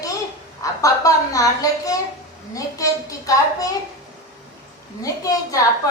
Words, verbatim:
Papa, I'm not like it. Nick, Tikapi. Nick,